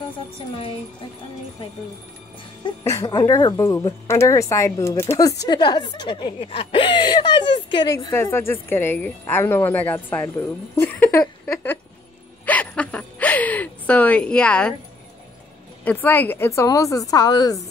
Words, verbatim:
goes up to my, like, underneath my boob. Under her boob. Under her side boob. It goes to the... I'm just kidding. I'm just kidding, sis. I'm just kidding. I'm the one that got side boob. So, yeah. It's like, it's almost as tall as